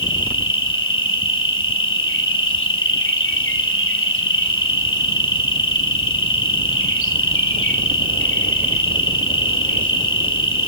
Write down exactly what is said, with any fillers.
(no speech)